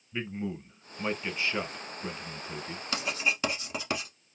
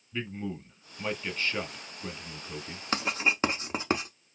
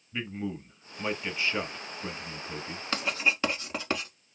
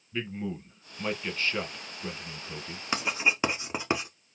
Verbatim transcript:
Big Moon might get shot, Quentin and Koki.